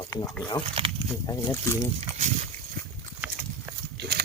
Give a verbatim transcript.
พี่น้องเนาะใช้นาทีนึง